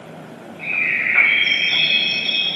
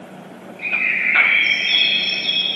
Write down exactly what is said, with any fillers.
(no speech)